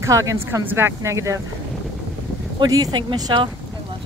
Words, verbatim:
Coggins comes back negative. What do you think, Michelle?